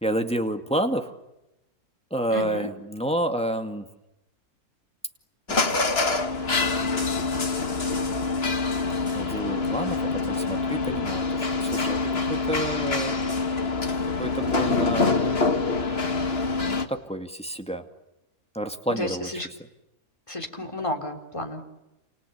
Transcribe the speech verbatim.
Я наделаю планов, э, Мгм. но, эм наделаю планов, а потом смотрю и понимаю, то что, слушай, это какой-то какой-то больно ну, такой весь из себя, То есть слиш распланировавшийся. слишком много планов.